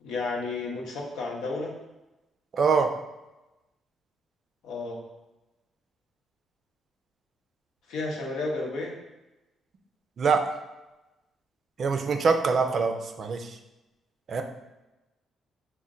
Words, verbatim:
يعني منشق عن دولة. اه. اه. فيها شمالية وجنوبية. لا، هي مش منشقة، لا خلاص معلش.